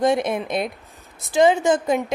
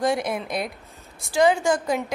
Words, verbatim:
in it. Stir the content